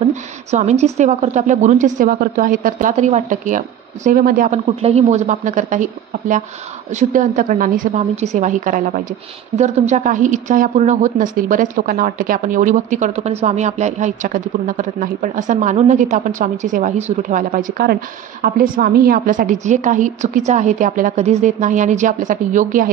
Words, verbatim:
पण स्वामींचीच सेवा करतो, आपल्या गुरूंचीच सेवा करतो आहे, तर त्याला तरी वाटतं की सेवेमध्ये आपण कुठलंही मोजमाप न करताही आपल्या शुद्ध अंतःकरणाने स्वामींची सेवा ही करायला पाहिजे. जर तुमच्या काही इच्छा ह्या पूर्ण होत नसतील, बऱ्याच लोकांना वाटतं की आपण एवढी भक्ती करतो पण स्वामी आपल्या ह्या इच्छा कधी पूर्ण करत नाही, पण असं मानून न घेता आपण स्वामींची सेवा ही सुरू ठेवायला पाहिजे. कारण आपले स्वामी हे आपल्यासाठी जे काही चुकीचं आहे ते आपल्याला कधीच देत नाही आणि जे आपल्यासाठी योग्य आहे